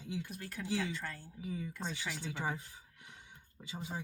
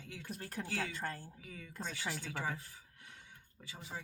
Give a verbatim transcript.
You because we couldn't you, get a train. You graciously drove, which I was very